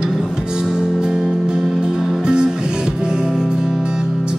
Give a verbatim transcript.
(no speech)